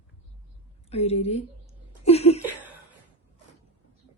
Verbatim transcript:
Are you ready?